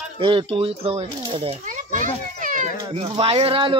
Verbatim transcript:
ए तू इकडं वायर आलो